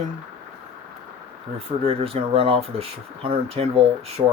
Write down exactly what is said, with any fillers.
The refrigerator is going to run off with a one hundred ten volt short.